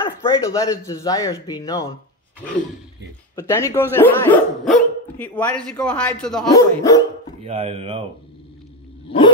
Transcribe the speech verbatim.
not afraid to let his desires be known. But then he goes and hides. He, why does he go hide to the hallway? Yeah, I don't know.